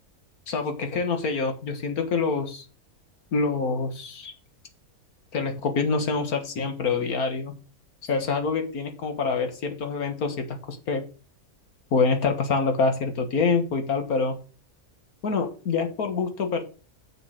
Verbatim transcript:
O sea, porque es que no sé, yo, yo siento que los, los telescopios no se van a usar siempre o diario. O sea, eso es algo que tienes como para ver ciertos eventos, ciertas cosas que pueden estar pasando cada cierto tiempo y tal, pero bueno, ya es por gusto,